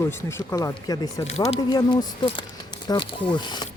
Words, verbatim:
Молочний шоколад п'ятдесят два дев'яносто. Також